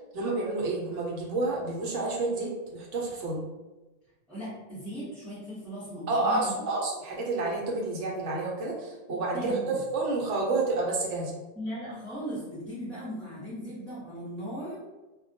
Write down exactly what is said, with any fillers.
هما بيعملوا ايه؟ هما بيجيبوها بيرشوا عليها شويه زيت ويحطوها في الفرن. لا، زيت شويه فلفل اسمر اه وشويه اقصد اقصد الحاجات اللي عليها توبنجز يعني اللي عليها وكده، وبعد كده يحطوها في الفرن وخرجوها تبقى بس جاهزه. لا لا خالص، بتجيبي بقى مكعبين زبده وعلى النار